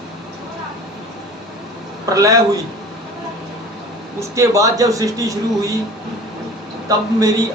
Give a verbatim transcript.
प्रलय हुई, उसके बाद जब सृष्टि शुरू हुई तब मेरी